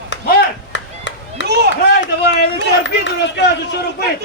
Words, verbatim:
Марк! Гай давай, я на тебе арбітру розкажу, що робити!